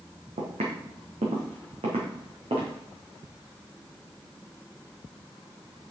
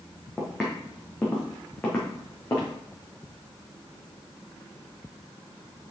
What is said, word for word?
(no speech)